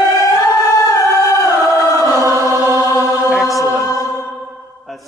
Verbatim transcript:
Excellent. That's